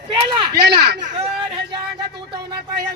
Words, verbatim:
पेला पेला तर ह्याच्या अंगात उठवणार पाहिजे